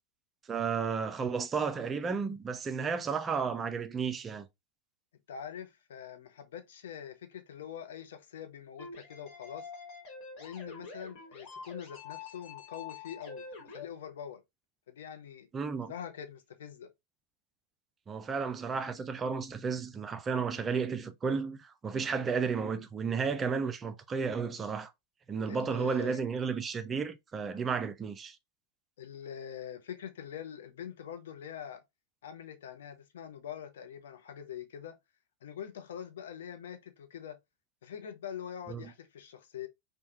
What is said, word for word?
فخلصتها تقريبا، بس النهايه بصراحه ما عجبتنيش يعني. انت عارف، آه، ما حبتش فكرة اللي هو اي شخصية بيموتها كده وخلاص. لان مثلا آه، سكونة ذات نفسه مقوي فيه قوي، مخليه اوفر باور. فدي يعني امم بصراحة كانت مستفزة. ما هو فعلا بصراحه حسيت الحوار مستفز، ان حرفيا هو شغال يقتل في الكل ومفيش حد قادر يموته، والنهايه كمان مش منطقيه قوي بصراحه، ان البطل هو اللي ال- لازم يغلب الشرير، فدي ما عجبتنيش. ال- فكرة اللي هي البنت برضو اللي هي عملت عينيها دي، اسمها نبارة تقريبا او حاجة زي كده. انا قلت خلاص بقى اللي هي ماتت وكده. ففكرة بقى اللي هو يقعد مم. يحلف في الشخصية.